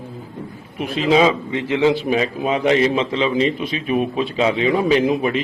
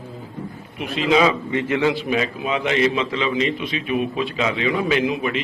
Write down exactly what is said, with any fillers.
ਤੁਸੀਂ ਨਾ ਵਿਜੀਲੈਂਸ ਮਹਿਕਮਾ ਦਾ ਇਹ ਮਤਲਬ ਨਹੀਂ, ਤੁਸੀਂ ਜੋ ਕੁਝ ਕਰ ਰਹੇ ਹੋ ਨਾ ਮੈਨੂੰ ਬੜੀ